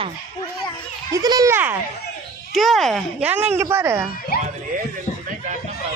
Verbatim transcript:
இதில் இல்லை ஏங்க இங்கே பாரு.